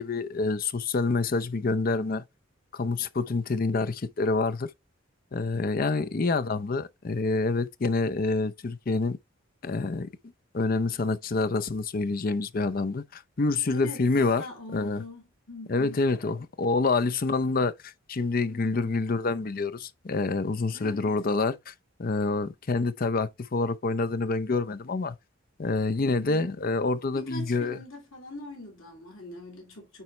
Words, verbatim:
bir e, sosyal mesaj, bir gönderme, kamu spotu niteliğinde hareketleri vardır. E, Yani iyi adamdı. E, evet, gene e, Türkiye'nin e, önemli sanatçılar arasında söyleyeceğimiz bir adamdı. Bir sürü de filmi var. Mesela E, oğlu. Hı hı. evet evet, o, oğlu Ali Sunal'ın da şimdi Güldür Güldür'den biliyoruz. E, uzun süredir Evet. oradalar. E, kendi tabii aktif olarak oynadığını ben görmedim ama e, yine de e, orada da bir Birkaç gö- filmde falan oynadı ama hani öyle çok çok